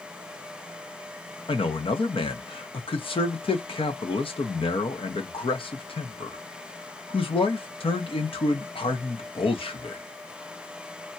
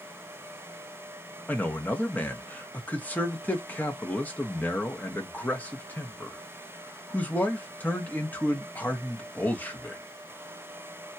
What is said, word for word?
I know another man, a conservative capitalist of narrow and aggressive temper, whose wife turned into an ardent Bolshevik.